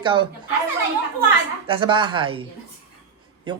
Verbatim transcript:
Ikaw. Asa na yung kwan? Nasa bahay. Yung